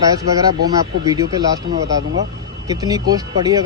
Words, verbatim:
Price वगैरह वो मैं आपको वीडियो के लास्ट में बता दूंगा कितनी कॉस्ट पड़ी है।